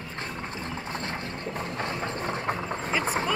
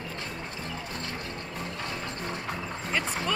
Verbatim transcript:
It's good.